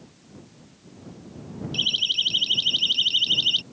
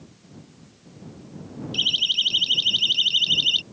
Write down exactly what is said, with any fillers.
(no speech)